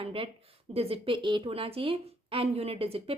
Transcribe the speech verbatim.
hundred digit पे eight होना चाहिए एंड यूनिट डिजिट पे